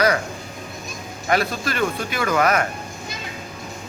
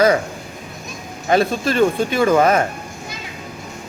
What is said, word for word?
அதில் சுற்றி சுற்றி விடுவா